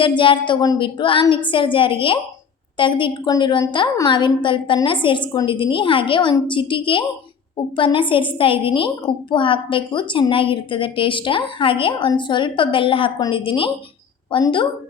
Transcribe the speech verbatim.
Mixer jar ತೊಗೊಂಡ್ಬಿಟ್ಟು ಆ mixer ಜಾರಿಗೆ ತೆಗೆದಿಟ್ಕೊಂಡಿರುವಂಥ ಮಾವಿನ ಪಲ್ಪನ್ನು ಸೇರಿಸ್ಕೊಂಡಿದ್ದೀನಿ. ಹಾಗೆ ಒಂದು ಚಿಟಿಕೆ ಉಪ್ಪನ್ನು ಸೇರಿಸ್ತಾ ಇದ್ದೀನಿ. ಉಪ್ಪು ಹಾಕಬೇಕು, ಚೆನ್ನಾಗಿರ್ತದೆ ಟೇಸ್ಟ್. ಹಾಗೆ ಒಂದು ಸ್ವಲ್ಪ ಬೆಲ್ಲ ಹಾಕ್ಕೊಂಡಿದ್ದೀನಿ. ಒಂದು